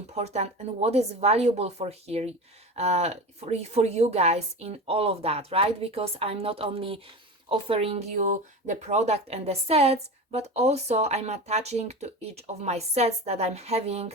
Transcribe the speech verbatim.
important and what is valuable for here uh, for, for you guys in all of that, right? Because I'm not only offering you the product and the sets, but also I'm attaching to each of my sets that I'm having